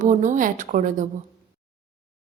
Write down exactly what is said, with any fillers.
লবণও অ্যাড করে দেবো।